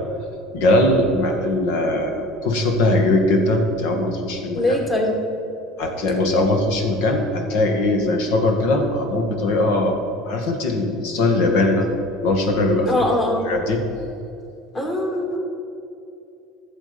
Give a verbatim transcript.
جلال ما- الكوفي شوب ده هيعجبك جدا. انت اول ما تخشي ليه المكان طيب؟ هتلاقي، بص، اول ما تخشي المكان هتلاقي ايه زي شجر كده معمول بطريقه، عارفه انت الستايل الياباني ده اللي هو الشجر اللي بيبقى اه فيه اه اه الحاجات دي. اه